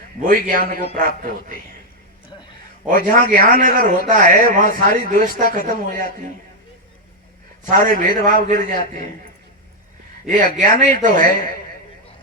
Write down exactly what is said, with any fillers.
वही ज्ञान को प्राप्त होते हैं। और जहाँ ज्ञान अगर होता है वहां सारी द्वेषता खत्म हो जाती है, सारे भेदभाव गिर जाते हैं। ये अज्ञान ही तो है